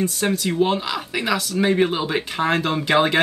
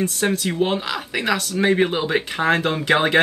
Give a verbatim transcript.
seventy-one, I think that's maybe a little bit kind on Gallagher.